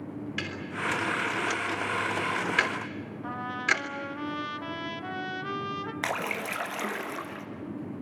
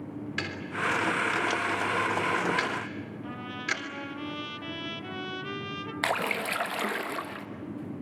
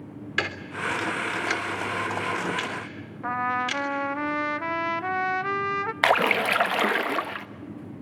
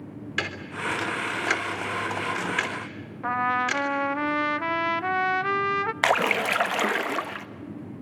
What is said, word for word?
(no speech)